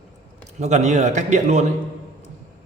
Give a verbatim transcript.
nó gần như là cách điện luôn ấy.